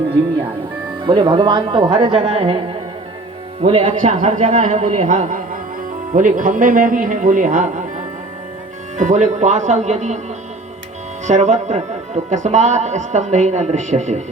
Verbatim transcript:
Jimmy आया। बोले भगवान तो हर जगह है। बोले अच्छा हर जगह है? बोले हाँ। बोले खम्बे में भी है? बोले हाँ। तो बोले क्वासौ यदि सर्वत्र तो कस्मात् स्तंभेन दृश्यते।